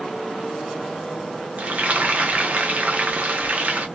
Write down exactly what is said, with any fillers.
(no speech)